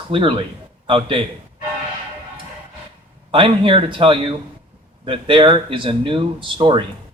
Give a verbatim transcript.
clearly outdated. I'm here to tell you that there is a new story